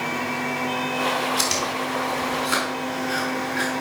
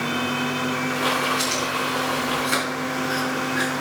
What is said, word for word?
(no speech)